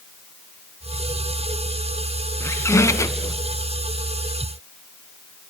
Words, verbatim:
(no speech)